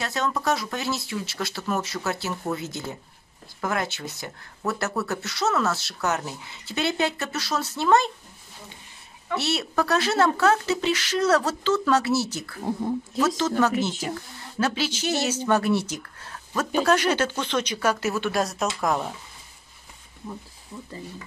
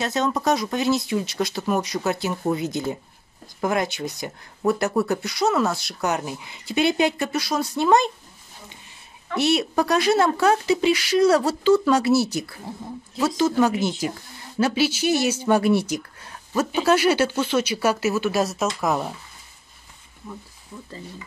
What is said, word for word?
Сейчас я вам покажу. Повернись, Юлечка, чтобы мы общую картинку увидели. Поворачивайся. Вот такой капюшон у нас шикарный. Теперь опять капюшон снимай. И покажи нам, как ты пришила. Вот тут магнитик. Угу. Вот тут на магнитик. Плече. На плече да, есть магнитик. Вот опять покажи этот кусочек, как ты его туда затолкала. Вот, вот они.